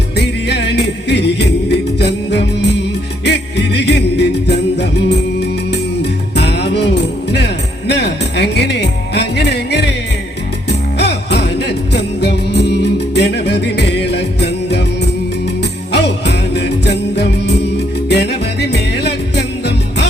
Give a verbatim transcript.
బిర్యానీ తిరిగింది చందం తిరిగింది చందం ఆవో నా నా അങ്ങനെ അങ്ങനെ അങ്ങനെ ആനച്ചന്തം ഗണപതി മേളച്ചന്തം ഓ ആനച്ചന്തം ഗണപതി മേളച്ചന്തം